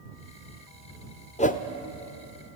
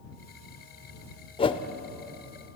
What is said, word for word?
(no speech)